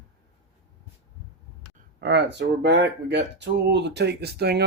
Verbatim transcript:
Alright, so we're back. We got the tool to take this thing